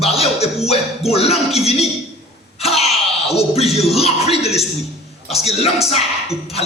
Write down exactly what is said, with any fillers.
barré et pour ouais, gon langue qui vient, ha, obligé rempli de l'esprit. Parce que langue ça, ou parle